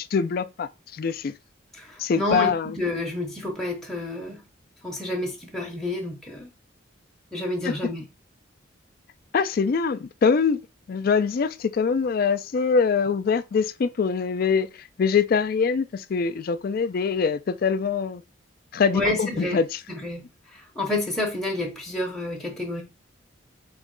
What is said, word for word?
tu te bloques pas dessus. C'est Non, pas écoute, heu, je me dis: «Faut pas être, heu, enfin, on sait jamais ce qui peut arriver», donc heu, jamais dire jamais. Ah, c'est bien! Quand même, je dois le dire, tu es quand même, heu, assez, heu, ouverte d'esprit pour une vé végétarienne parce que j'en connais des, heu, totalement Ouais, radicaux, c'est on va vrai, dire. c'est vrai. En fait, c'est ça, au final, il y a plusieurs, heu, catégories.